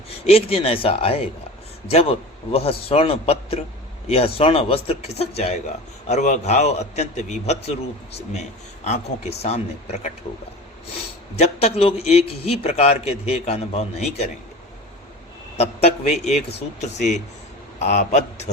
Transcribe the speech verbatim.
एक दिन ऐसा आएगा जब वह स्वर्ण पत्र यह स्वर्ण वस्त्र खिसक जाएगा और वह घाव अत्यंत विभत्स रूप में आंखों के सामने प्रकट होगा। जब तक लोग एक ही प्रकार के ध्येय का अनुभव नहीं करेंगे तब तक वे एक सूत्र से आबद्ध